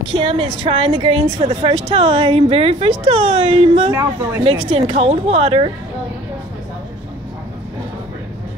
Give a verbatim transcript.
Kim is trying the greens for the first time, very first time. Smells delicious. Mixed in cold water.